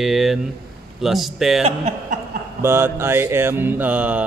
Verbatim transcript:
in plus ten, but I am uh,